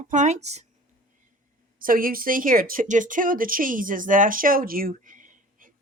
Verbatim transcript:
pints. So you see here, t- just two of the cheeses that I showed you